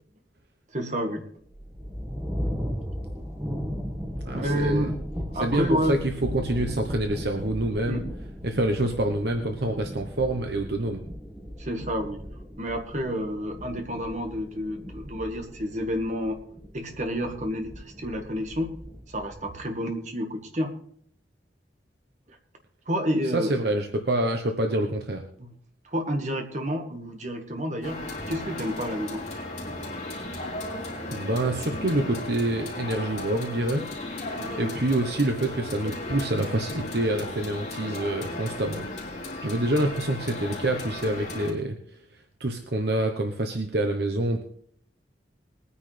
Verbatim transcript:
C'est ça, oui. Ah, c'est bien pour moi... ça qu'il faut continuer de s'entraîner les cerveaux nous-mêmes mmh. et faire les choses par nous-mêmes, comme ça on reste en forme et autonome. C'est ça, oui. Mais après, euh, indépendamment de, de, de, de, on va dire, ces événements extérieurs comme l'électricité ou la connexion, ça reste un très bon outil au quotidien. Toi, et, ça, euh, c'est vrai, je ne peux pas, je peux pas dire le contraire. Toi, indirectement, ou directement d'ailleurs, qu'est-ce que tu n'aimes pas à la maison? Ben, surtout le côté énergivore, je dirais. Et puis aussi le fait que ça nous pousse à la facilité, à la fainéantise euh, constamment. J'avais déjà l'impression que c'était le cas, puis c'est avec les... tout ce qu'on a comme facilité à la maison.